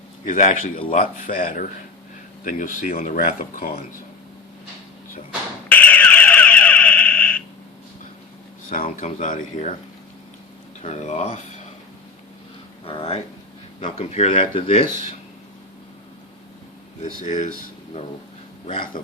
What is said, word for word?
is actually a lot fatter than you'll see on the Wrath of Khans. So, sound comes out of here. Turn it off. Alright. Now compare that to this. This is the Wrath of